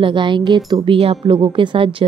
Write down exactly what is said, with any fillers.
लगाएंगे तो भी आप लोगों के साथ